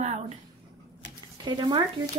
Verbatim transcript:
Loud. Okay, Denmark, your turn.